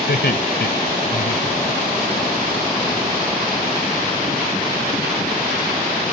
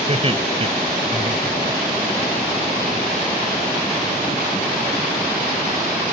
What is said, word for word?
(no speech)